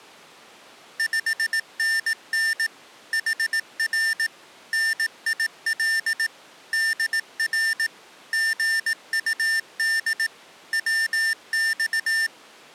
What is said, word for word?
(no speech)